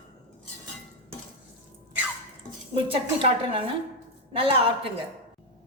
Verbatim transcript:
உங்களுக்கு சட்னி காட்டுறேன் நான். நல்லா ஆட்டுங்க.